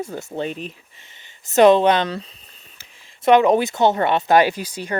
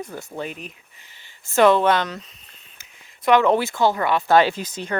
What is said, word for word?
Who is this lady? So, um, so I would always call her off that if you see her